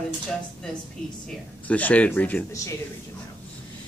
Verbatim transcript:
is just this piece here. So the shaded region. The shaded region now.